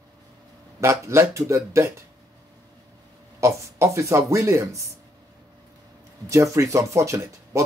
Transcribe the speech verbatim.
that led to the death of Officer Williams. Jeffrey is unfortunate, but